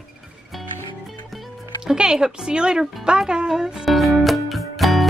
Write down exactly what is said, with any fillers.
Okay, hope to see you later. Bye, guys.